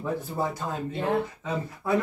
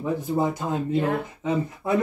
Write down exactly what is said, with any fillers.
right? It's the right time, you yeah. know. Um, I know